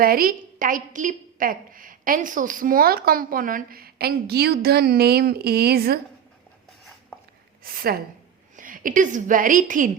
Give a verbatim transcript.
very tightly packed and so small component and give the name is cell. It is very thin